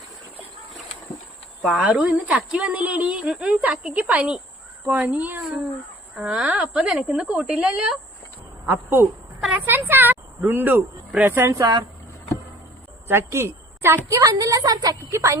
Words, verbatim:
പാറു ഇന്ന് ചക്കി വന്നില്ലേടി? ചക്കിക്ക് പനി. പനിയാ? ആ, അപ്പൊ നിനക്കിന്ന് കൂട്ടില്ലല്ലോ. Appu present sir. Dundu present sir. ചക്കി ചക്കി വന്നില്ല സാർ, ചക്കിക്ക് പനി.